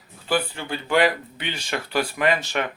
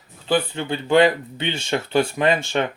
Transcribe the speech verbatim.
Хтось любить більше, хтось менше.